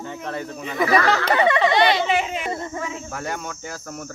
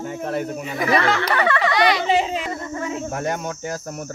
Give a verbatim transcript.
नाही काढायचं कोणाला. भल्या मोठ्या समुद्र